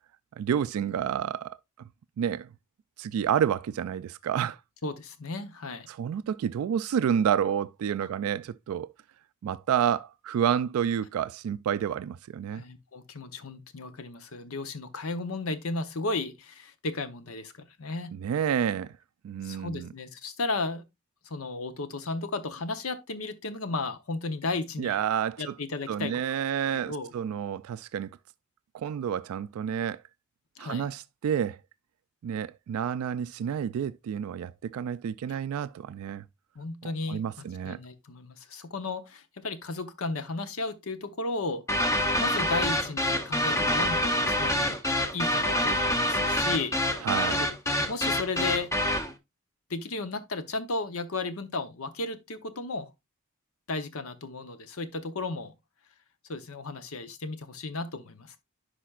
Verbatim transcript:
両親が、ね、次あるわけじゃないですか。そうですね、はい。その時どうするんだろうっていうのがね、ちょっとまた不安というか心配ではありますよね。はい、お気持ちほんとに分かります。両親の介護問題っていうのはすごいでかい問題ですからね。ねえ、うーん。そうですね。そしたら、その弟さんとかと話し合ってみるっていうのが、まあ、ほんとに第一にいや、ちょっやっていただきとたいことなんですけね、ど。その確かにくつ今度はちゃんとね、はい。話して、ね、なあなあにしないでっていうのはやってかないといけないなとはね、ほんと思いまに間すね。違いないと思います。そこのやっぱり家族間で話し合うっていうところを、まず第一に考えてもらうのが一番いいかなと思いますし、はい。もしそれでできるようになったら、ちゃんと役割分担を分けるっていうことも大事かなと思うので、そういったところも、そうですね、お話し合いしてみて欲しいなと思います。